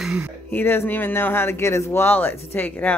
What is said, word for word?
He doesn't even know how to get his wallet to take it out.